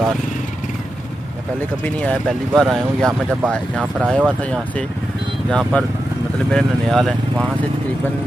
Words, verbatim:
मैं पहले कभी नहीं आया, पहली बार आया हूँ। यहाँ मैं जब यहाँ पर आया हुआ था, यहाँ से जहाँ पर मतलब मेरा ननियाल है, वहाँ से तकरीबन